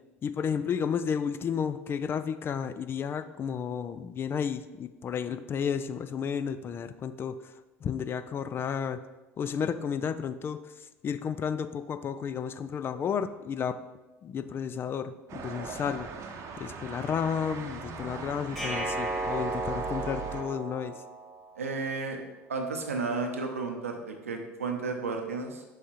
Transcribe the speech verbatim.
Y por ejemplo, digamos de último, ¿qué gráfica iría como bien ahí? Y por ahí el precio más o menos, para saber cuánto tendría que ahorrar. O usted me recomienda de pronto ir comprando poco a poco, digamos, compro la board y, la, y el procesador, y los instalo. Después la RAM, después la gráfica y así. O intentar comprar todo de una vez. Eh, antes que nada, quiero preguntarte, ¿qué fuente de poder tienes?